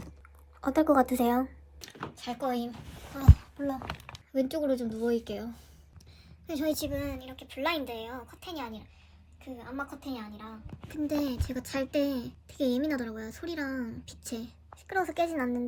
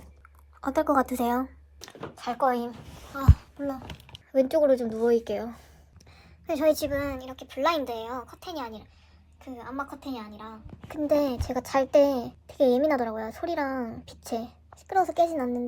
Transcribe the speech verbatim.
어떨 것 같으세요? 잘 거임. 아 몰라. 왼쪽으로 좀 누워있게요. 근데 저희 집은 이렇게 블라인드예요. 커튼이 아니라 그 암막 커튼이 아니라. 근데 제가 잘 때 되게 예민하더라고요. 소리랑 빛에. 시끄러워서 깨진 않는데